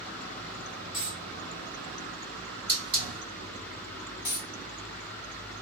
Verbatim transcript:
(no speech)